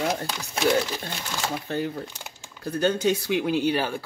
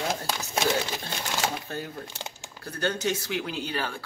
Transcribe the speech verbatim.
It's just good. It's my favorite because it doesn't taste sweet when you eat it out of the